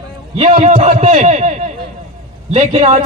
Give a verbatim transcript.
ये हम चाहते हैं, लेकिन आज